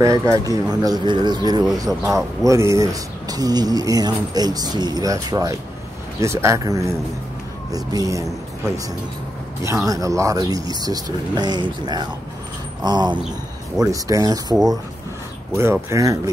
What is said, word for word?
Back again with another video. This video is about what is T M H C. That's right. This acronym is being placed behind a lot of these sister names now. Um, what it stands for? Well, apparently